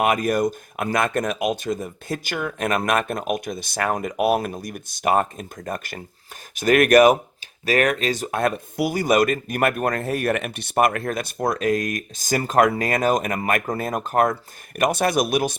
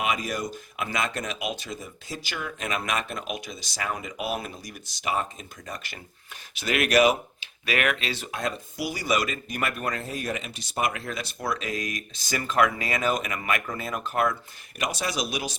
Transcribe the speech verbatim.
audio. I'm not going to alter the picture, and I'm not going to alter the sound at all. I'm going to leave it stock in production. So there you go. There is, I have it fully loaded. You might be wondering, hey, you got an empty spot right here. That's for a SIM card Nano and a Micro Nano card. It also has a little